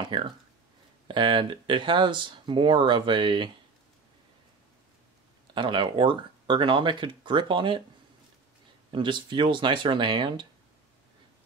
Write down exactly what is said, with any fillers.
here. And it has more of a, I don't know, or ergonomic grip on it, and just feels nicer in the hand.